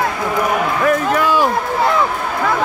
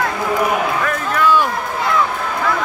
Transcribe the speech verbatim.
There you go.